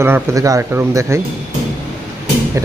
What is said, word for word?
আপনাদেরকে আরেকটা রুম দেখাই।